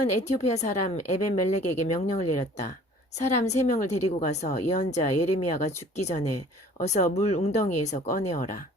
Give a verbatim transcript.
에티오피아 사람 에벤멜렉에게 명령을 내렸다. 사람 세 명을 데리고 가서 예언자 예레미야가 죽기 전에 어서 물 웅덩이에서 꺼내어라.